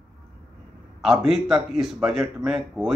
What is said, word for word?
अभी तक इस बजट में कोई